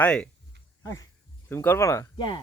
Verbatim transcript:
High তুমি করবা না?